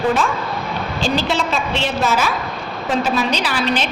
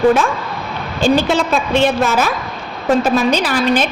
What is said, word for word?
కూడా ఎన్నికల ప్రక్రియ ద్వారా కొంతమంది నామినేట్